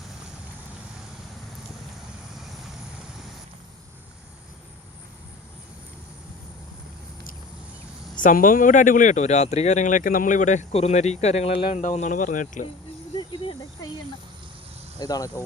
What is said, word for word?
സംഭവം ഇവിടെ അടിപൊളി കേട്ടോ. രാത്രി കാര്യങ്ങളൊക്കെ നമ്മളിവിടെ കുറുനരി കാര്യങ്ങളെല്ലാം ഉണ്ടാവുമെന്നാണ് പറഞ്ഞിട്ടുള്ളത്. ഇതാണ്